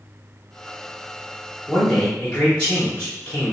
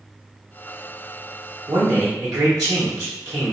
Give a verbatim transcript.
One day a great change came